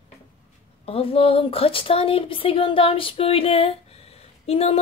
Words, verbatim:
Allah'ım, kaç tane elbise göndermiş böyle. İnanamıyorum.